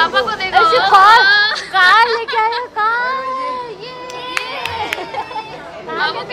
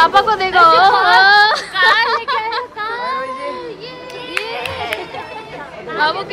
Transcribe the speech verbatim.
पापा को देखो कार लेके आए कार। ये बाबू